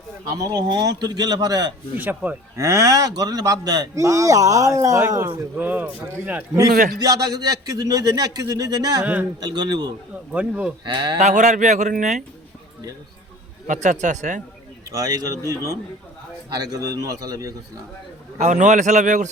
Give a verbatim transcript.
আমারও হন তুই গেলে পারে হিসাব কর হ্যাঁ গরনে বাদ দে ই আল্লাহ কই কইছে গো যদি আধা কেজি এক কেজি নই দেনা এক কেজি নই দেনা তাহলে গনিব গনিব হ্যাঁ তারপর আর বিয়া করেন নাই আচ্ছা আচ্ছা আছে এই করে দুইজন আরেক করে নোয়াল সালা বিয়া করছিলাম আর নোয়াল সালা বিয়া